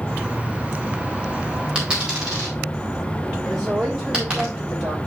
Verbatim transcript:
Is there always turn the truck to the doctor?